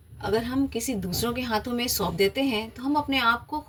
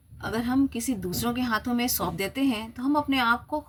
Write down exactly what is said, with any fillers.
अगर हम किसी दूसरों के हाथों में सौंप देते हैं तो हम अपने आप को